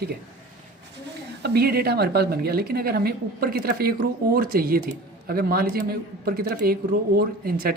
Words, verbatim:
ठीक है। अब ये डेटा हमारे पास बन गया, लेकिन अगर हमें ऊपर की तरफ एक रो और चाहिए थी, अगर मान लीजिए हमें ऊपर की तरफ एक रो और इंसर्ट